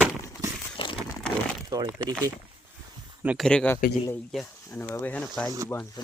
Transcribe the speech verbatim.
ટોળી કરી ગઈ અને ઘરે કાકાજી લઈ ગયા અને હવે હે ને ભાઈ બાંધ